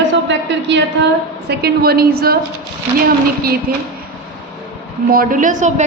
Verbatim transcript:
of vector किया था, second one is ये हमने किए थे मॉडुलस ऑफ